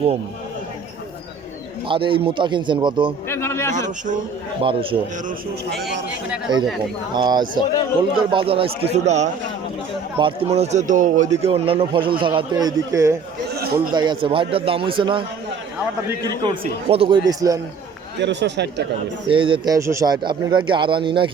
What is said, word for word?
কম। আর এই মোটা কিনছেন কত? বারোশো এইরকম। আচ্ছা, হলুদের বাজার আজ কিছুটা বাড়তি মনে হচ্ছে, তো ওইদিকে অন্যান্য ফসল থাকাতে এইদিকে হলুদ আগে আছে। ভাইটার দাম হয়েছে না? বিক্রি করছি। কত করে বেচলেন? তেরোশো ষাট টাকা। এই যে তেরোশো ষাট। আপনারা কি আড়ানি নাকি?